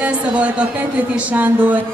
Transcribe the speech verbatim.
Elszavarta Petőfi Sándor